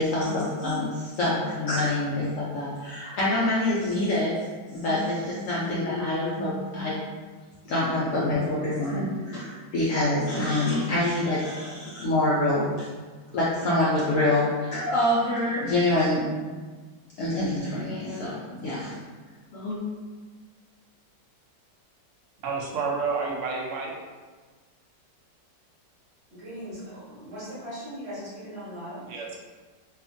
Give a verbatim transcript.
also um, stuck money and stuff like that. I know money is needed, but it's just something that I would fo- I don't want to put my focus on because um, I need like more real, like someone with real, oh, pure, genuine intentions for me. So yeah. Um, Alice Barbara, are you by your mic? Greetings. What's the question? You guys are speaking out loud? Yes.